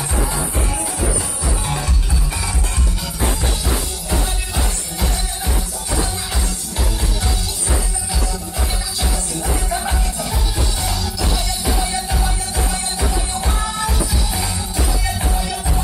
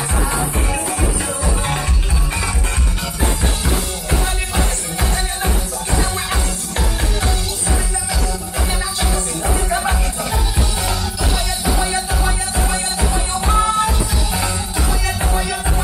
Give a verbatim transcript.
(no speech)